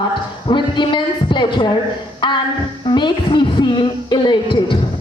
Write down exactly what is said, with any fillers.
with immense pleasure and makes me feel elated.